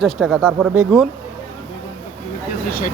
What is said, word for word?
পঞ্চাশ টাকা। তারপরে বেগুন